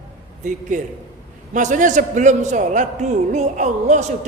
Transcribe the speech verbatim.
Zikir. Maksudnya sebelum sholat dulu Allah sudah